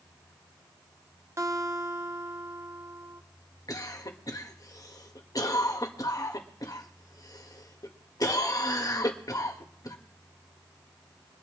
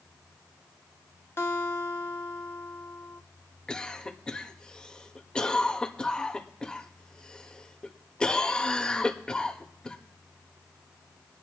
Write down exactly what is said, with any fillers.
(no speech)